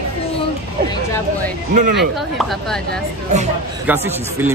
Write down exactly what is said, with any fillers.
Niger boy. No, no, no. I call him Papa Jasper. You can see she's feeling